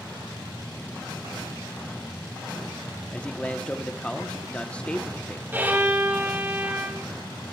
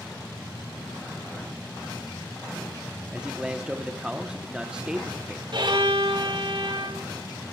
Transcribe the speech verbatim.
As he glanced over the columns, he could not escape looking.